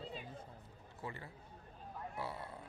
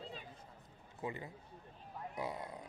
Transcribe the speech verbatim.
Goal đi đó. Ờ